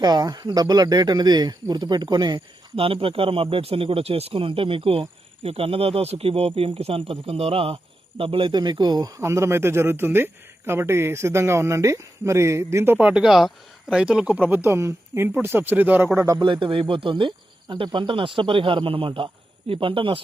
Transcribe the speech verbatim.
యొక్క డబ్బుల డేట్ అనేది గుర్తుపెట్టుకొని దాని ప్రకారం అప్డేట్స్ అన్నీ కూడా చేసుకుని ఉంటే మీకు ఈ యొక్క అన్నదాత సుఖీభవ పీఎం కిసాన్ పథకం ద్వారా డబ్బులు అయితే మీకు అందరం అయితే జరుగుతుంది. కాబట్టి సిద్ధంగా ఉండండి. మరి దీంతో పాటుగా రైతులకు ప్రభుత్వం ఇన్పుట్ సబ్సిడీ ద్వారా కూడా డబ్బులు అయితే వేయబోతోంది. అంటే పంట నష్టపరిహారం అన్నమాట. ఈ పంట నష్ట